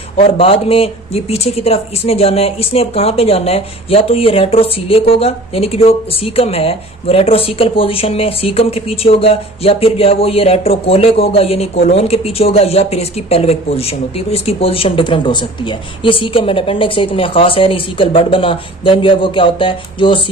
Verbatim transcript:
और बाद में ये पीछे की तरफ इसने जाना है। इसने अब कहाँ पे जाना है, या तो ये रेट्रोसीलिक होगा, यानी कि जो सीकम है वो रेट्रोसिकल पोजीशन में सीकम के पीछे होगा, या फिर जो है वो ये रेट्रोकोलिक होगा यानी कोलोन के पीछे होगा, या फिर इसकी पेल्विक पोजीशन होती है। तो इसकी पोजीशन डिफरेंट हो सकती है। ये सीकम एंड अपेंडिक्स है, इतना खास है नहीं। सीकल बड बना देन जो है वो क्या होता है, जो